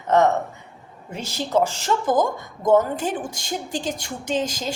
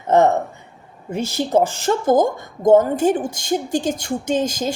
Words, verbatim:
ঋষি কশ্যপও গন্ধের উৎসের দিকে ছুটে এসে